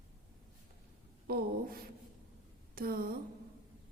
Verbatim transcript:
of the